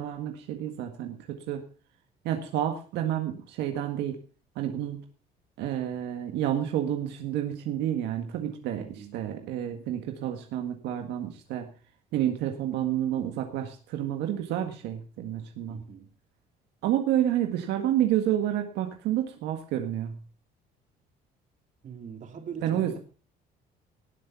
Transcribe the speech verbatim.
zararına bir şey değil zaten. Kötü. Yani tuhaf demem şeyden değil. Hani bunun eee, yanlış olduğunu düşündüğüm için değil yani. Tabii ki de işte eee seni kötü alışkanlıklardan işte ne bileyim telefon bağımlılığından uzaklaştırmaları güzel bir şey senin Hı açından. hı. Ama böyle hani dışarıdan bir göz olarak baktığında tuhaf görünüyor. Hmm, daha böyle Ben o tabii yüzden